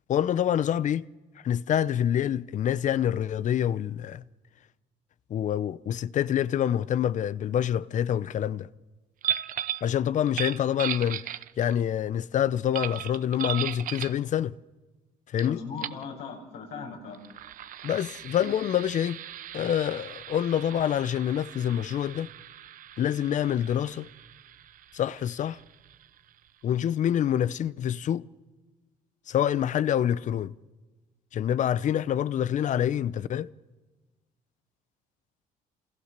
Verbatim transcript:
قلنا طبعا يا صاحبي هنستهدف اللي هي الناس يعني الرياضيه وال... و- والستات اللي هي بتبقى مهتمه ب- بالبشره بتاعتها والكلام ده. عشان طبعا مش هينفع طبعا يعني نستهدف طبعا الافراد اللي هم عندهم ستين سبعين سنه. فاهمني؟ مظبوط، اه طبعا انا فاهمك اه. بس فالمهم يا باشا ايه، آه قلنا طبعا علشان ننفذ المشروع ده لازم نعمل دراسه صح الصح، ونشوف مين المنافسين في السوق سواء المحلي او الالكتروني، عشان نبقى عارفين احنا برضو داخلين على ايه. انت فاهم؟